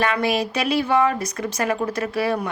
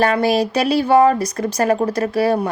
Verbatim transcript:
எல்லாமே தெளிவாக டிஸ்கிரிப்ஷனில் கொடுத்துருக்கு.